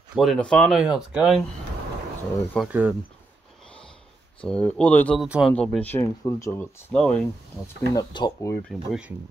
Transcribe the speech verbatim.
Morena whānau, how's it going? So fucking, so all those other times I've been sharing footage of it snowing, it's been up top where we've been working.